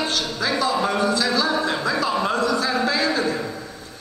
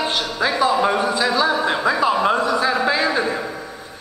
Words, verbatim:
They thought Moses had left them. They thought Moses had abandoned them.